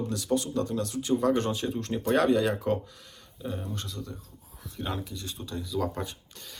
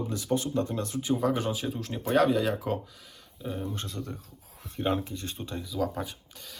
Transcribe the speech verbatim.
podobny sposób, natomiast zwróćcie uwagę, że on się tu już nie pojawia jako, e, muszę sobie te firanki gdzieś tutaj złapać,